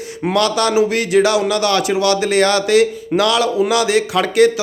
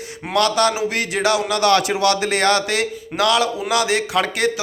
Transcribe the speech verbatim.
ਮਾਤਾ ਨੂੰ ਵੀ ਜਿਹੜਾ ਉਹਨਾਂ ਦਾ ਆਸ਼ੀਰਵਾਦ ਲਿਆ ਤੇ ਨਾਲ ਉਹਨਾਂ ਦੇ ਖੜ ਕੇ